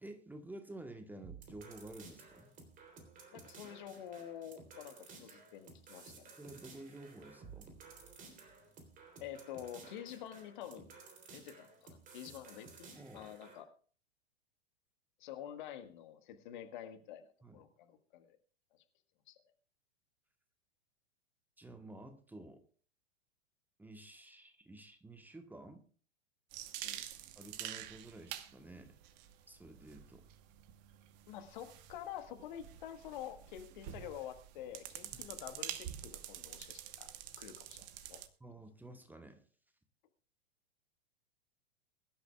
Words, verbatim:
え、ろくがつまでみたいな情報があるんですか？なんかそういう情報がなんかちょっと一遍に聞きました。それはどういう情報ですか？えっ、ー、と掲示板に多分出てたのかな。掲示板の別に、うん、あなんかそれオンラインの説明会みたいなところかどっかで話を聞きましたね。じゃあまああとにしゅうかん、うん、あるかなぐらいですかね。それで言うと。まあそっからそこで一旦その検品作業が終わって検品のダブルチェックが今度もしかしたら来るかもしれないですね。ああ、来ますかね。